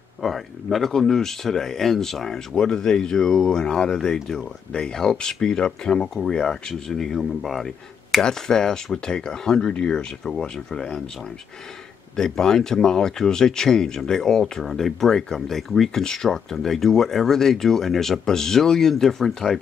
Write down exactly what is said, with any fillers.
All right, medical news today, enzymes. What do they do and how do they do it? They help speed up chemical reactions in the human body. That fast would take a hundred years if it wasn't for the enzymes. They bind to molecules, they change them, they alter them, they break them, they reconstruct them, they do whatever they do, and there's a bazillion different types